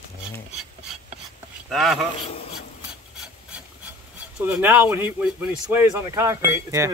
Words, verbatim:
Uh-huh. So that now when he when he sways on the concrete, it's yeah. gonna